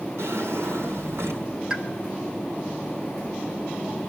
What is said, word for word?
(no speech)